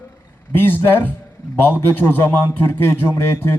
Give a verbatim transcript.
Bizler Balgaç o zaman Türkiye Cumhuriyeti